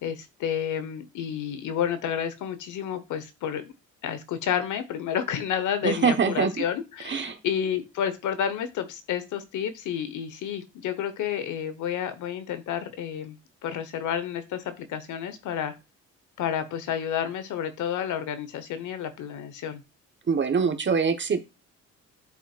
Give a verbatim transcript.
Este, y, y bueno, te agradezco muchísimo pues por a escucharme, primero que nada, de mi apuración y pues por darme estos, estos tips y, y sí, yo creo que eh, voy, a, voy a intentar eh, pues reservar en estas aplicaciones para, para pues ayudarme sobre todo a la organización y a la planeación. Bueno, mucho éxito.